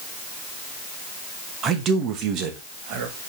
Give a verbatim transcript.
I do refuse it. I